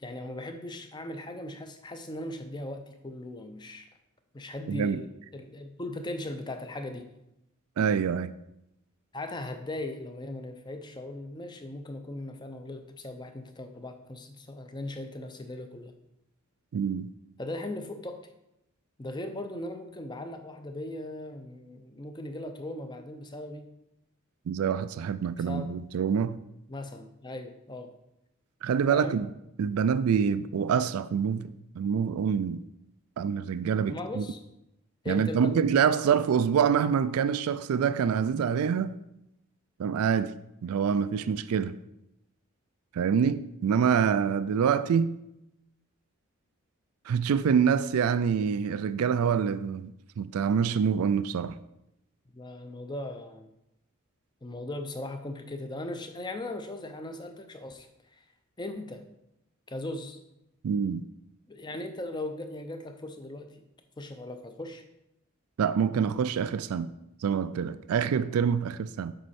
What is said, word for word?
يعني ما بحبش اعمل حاجه مش حاسس حاسس ان انا مش هديها وقتي كله، ومش مش هدي فهمت. الفول بوتنشال بتاعت الحاجه دي. ايوه ايوه. ساعتها هتضايق لو هي ما نفعتش، اقول ماشي ممكن اكون انا فعلا غلطت بسبب واحد اتنين تلاته اربعه خمسه سته سبعه، هتلاقيني شايلت نفسي الليله كلها. مم. فده حمل فوق طاقتي. ده غير برضو ان انا ممكن بعلق واحده بيا، ممكن يجي لها تروما بعدين بسببي. زي واحد صاحبنا كده من بسبب تروما. مثلا، ايوه اه. خلي بالك، فاهم. البنات بيبقوا اسرع في الموف الموف اون عن الرجاله ما بكتير. بص، هي يعني انت بتبقى ممكن تلاقيها في ظرف اسبوع مهما كان الشخص ده كان عزيز عليها، تمام عادي، اللي هو مفيش مشكله. فاهمني؟ انما دلوقتي هتشوف الناس، يعني الرجاله هو اللي ما بتعملش موف اون بسرعه. الموضوع الموضوع بصراحه كومبليكيتد. انا مش يعني انا مش قصدي، انا ما سالتكش اصلا انت كزوز. مم. يعني انت لو جا- يعني جات لك فرصه دلوقتي تخش في علاقه هتخش؟ لا، ممكن اخش اخر سنه زي ما قلت لك، اخر ترم في اخر سنه.